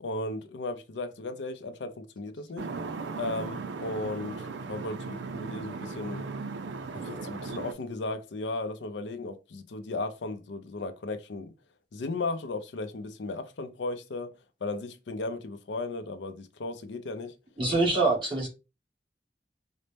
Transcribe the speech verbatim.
Und irgendwann habe ich gesagt, so ganz ehrlich, anscheinend funktioniert das nicht. Ähm, und man wollte mit ihr so ein bisschen, so ein bisschen offen gesagt, so ja, lass mal überlegen, ob so die Art von so, so einer Connection Sinn macht oder ob es vielleicht ein bisschen mehr Abstand bräuchte. Weil an sich, ich bin gern mit ihr befreundet, aber dieses Close geht ja nicht. Das finde ich stark. Das finde ich